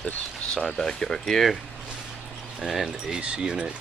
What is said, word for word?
this side backyard here, and A C unit